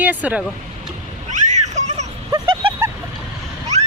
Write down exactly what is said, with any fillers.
చేస్తుర్రు